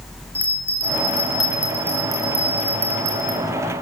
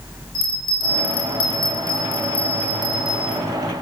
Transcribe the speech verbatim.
(no speech)